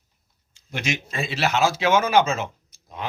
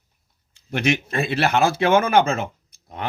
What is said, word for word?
તો એટલે હારા જ કહેવાનો ને આપણે તો